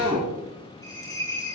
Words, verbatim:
(no speech)